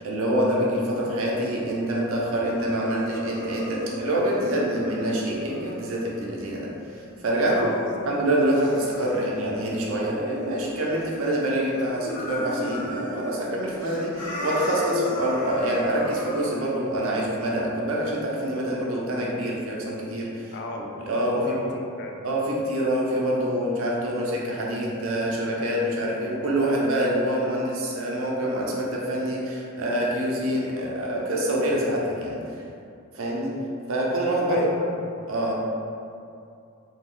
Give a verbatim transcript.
اللي هو ده بييجي لي فترة في حياتي، أنت متأخّر، أنت ما عملتش، أنت، أنت، اللي هو جَلْد ذات من لا شيء، جَلْد ذات ابن اللذينة ده. فرجعت آه. الحمد لله دلوقتي الواحد استقر يعني يعني هدي شوية، ماشي كمّلت في البلد بقى لي بتاع ستة أربع سنين، خلاص هاكمّل في البلد دي وأتخصص في البرمجة، يعني أركّز في الجزء برضه أنا عايزه في مدني، خُد بالك عشان أنت عارف إن مدني برضه بتاعنا كبير، فيه أقسام كتير. آه، آه، وفي متخصص فعلًا. آه، في كتير آه، في برضه مش عارف تقول سِكّة حديد، شبكات، مش عارف إيه، وكل واحد بقى اللي هو مهندس موقع، مهندس مكتب فني، آآ QC آآ قصة وليلة سعادتك يعني، فاهمني؟ فكل واحد برضه آه.